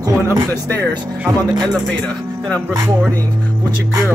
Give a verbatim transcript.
Going up the stairs, I'm on the elevator, then I'm recording with your girl.